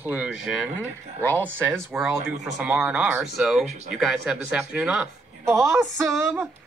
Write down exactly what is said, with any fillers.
Conclusion. Rawl says we're all due for some R and R, so you guys have this afternoon off. Awesome!